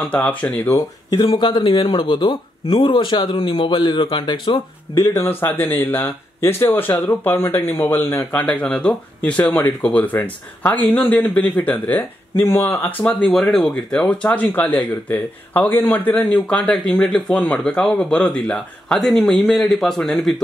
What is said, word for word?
ಅಂತ ಆಪ್ಷನ್ ಇದು. ಇದ್ರ ಮುಖಾಂತರ ನೀವೇನ್ ಮಾಡಬಹುದು, ನೂರು ವರ್ಷ ಆದ್ರೂ ನಿಮ್ಮ ಮೊಬೈಲ್ ಇರೋ ಕಾಂಟ್ಯಾಕ್ಟ್ಸ್ ಡಿಲೀಟ್ ಅನ್ನೋದು ಸಾಧ್ಯನೇ ಇಲ್ಲ. ಎಷ್ಟೇ ವರ್ಷ ಆದ್ರೂ ಪರ್ಮನೆಂಟ್ ಆಗಿ ನಿಮ್ಮ ಮೊಬೈಲ್ ಕಾಂಟ್ಯಾಕ್ಟ್ ಅನ್ನೋದು ನೀವು ಸೇವ್ ಮಾಡಿ ಇಟ್ಕೋಬಹುದು ಫ್ರೆಂಡ್ಸ್. ಹಾಗೆ ಇನ್ನೊಂದು ಏನು ಬೆನಿಫಿಟ್ ಅಂದ್ರೆ, ನಿಮ್ಮ ಅಕಸ್ಮಾತ್ ನೀವು ಹೊರಗಡೆ ಹೋಗಿರ್ತೀವಿ, ಅವಾಗ ಚಾರ್ಜಿಂಗ್ ಖಾಲಿ ಆಗಿರುತ್ತೆ, ಅವಾಗ ಏನ್ ಮಾಡ್ತೀರಾ, ನೀವು ಕಾಂಟ್ಯಾಕ್ಟ್ ಇಮಿಡಿಯೇಟ್ಲಿ ಫೋನ್ ಮಾಡ್ಬೇಕು, ಅವಾಗ ಬರೋದಿಲ್ಲ. ಅದೇ ನಿಮ್ಮ ಇಮೇಲ್ ಐ ಡಿ ಪಾಸ್ವರ್ಡ್ ನೆನಪಿತ್ತು